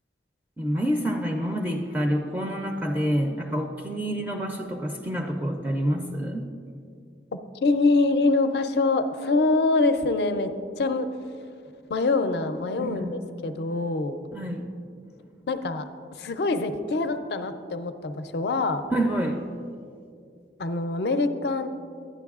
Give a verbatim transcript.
えまゆさんが今まで行った旅行の中で、なんかお気に入りの場所とか好きなところってあります？気に入りの場所、そうですね、めっちゃ迷うな、迷うんですけど、はい。なんか、すごい絶景だったなって思った場所は、はいはい。あの、アメリカ